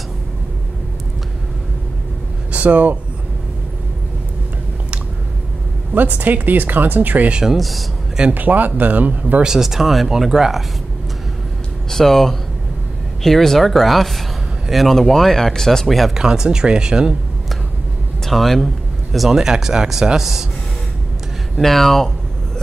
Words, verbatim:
So let's take these concentrations and plot them versus time on a graph. So here's our graph, and on the y-axis we have concentration, time is on the x-axis. Now